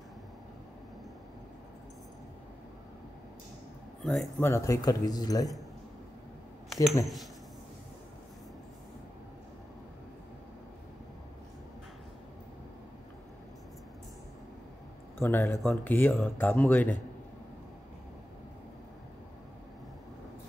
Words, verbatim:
Đấy, bắt đầu thấy cần cái gì lấy tiếp này. Con này là con ký hiệu là tám mươi này.